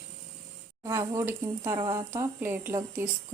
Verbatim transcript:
రవ్వ ఉడికిన తర్వాత ప్లేట్లోకి తీసుకుని